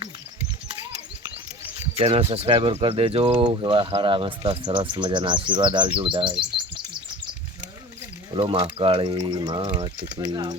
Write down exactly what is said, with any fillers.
Channel subscriber કરી દેજો. એવા સારા મસ્ત સરસ મજાના આશીર્વાદ આવજો બધા. બોલો મહાકાળી માત કી.